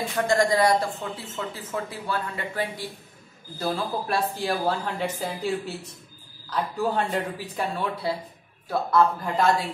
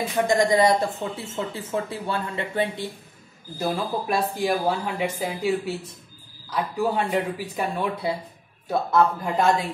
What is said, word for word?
द्वारा जरा तो forty forty forty one hundred twenty दोनों को प्लस किया वन हंड्रेड सेवेंटी रुपीज और टू हंड्रेड रुपीज का नोट है तो आप घटा देंगे